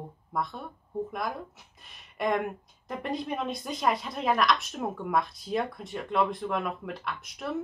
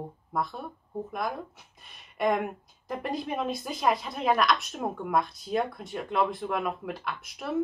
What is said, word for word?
mache, hochlade. Ähm, da bin ich mir noch nicht sicher. Ich hatte ja eine Abstimmung gemacht hier. Könnt ihr, glaube ich, sogar noch mit abstimmen.